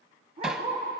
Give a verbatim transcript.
(no speech)